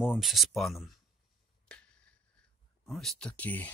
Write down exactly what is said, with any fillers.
Мовимося з паном. Ось такий.